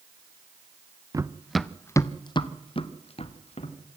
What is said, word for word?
(no speech)